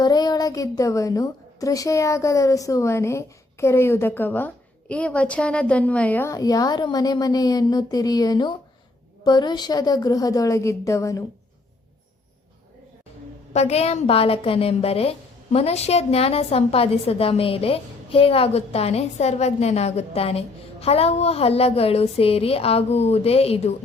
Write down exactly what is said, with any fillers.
ತೊರೆಯೊಳಗಿದ್ದವನು ತೃಷೆಯಾಗಲರಸುವನೇ ಕೆರೆಯುದಕವ. ಈ ವಚನದನ್ವಯ ಯಾರು ಮನೆ ಮನೆಯನ್ನು ತಿರಿಯನು ಪರುಷದ ಗೃಹದೊಳಗಿದ್ದವನು. ಪಗೆಯಂ ಬಾಲಕನೆಂಬರೆ ಮನುಷ್ಯ ಜ್ಞಾನ ಸಂಪಾದಿಸಿದ ಮೇಲೆ ಹೇಗಾಗುತ್ತಾನೆ? ಸರ್ವಜ್ಞನಾಗುತ್ತಾನೆ. ಹಲವು ಹಲ್ಲಗಳು ಸೇರಿ ಆಗುವುದೇ ಇದು.